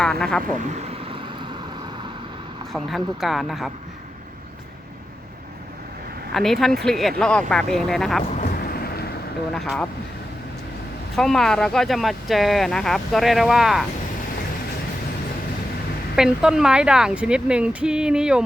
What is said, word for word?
การนะครับผมของท่านผู้การนะครับอันนี้ท่านครีเอทแล้วออกแบบเองเลยนะครับดูนะครับเข้ามาเราก็จะมาเจอนะครับก็เรียกได้ว่าเป็นต้นไม้ด่างชนิดหนึ่งที่นิยม